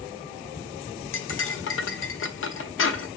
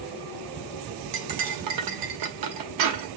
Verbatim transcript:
(no speech)